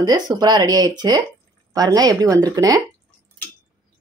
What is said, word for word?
வந்து சூப்பராக ரெடி ஆயிடுச்சு. பாருங்கள் எப்படி வந்திருக்குன்னு.